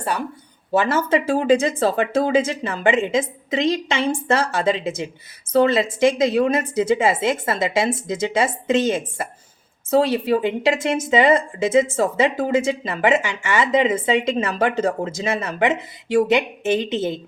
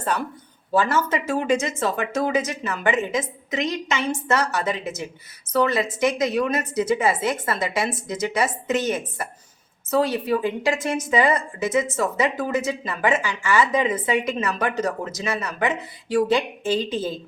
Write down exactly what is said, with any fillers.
sum, one of the two digits of a two digit number, it is three times the other digit. So let's take the units digit as x and the tens digit as three x. So if you interchange the digits of the two digit number and add the resulting number to the original number, you get eighty-eight.